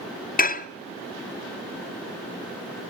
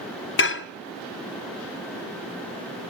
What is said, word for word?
(no speech)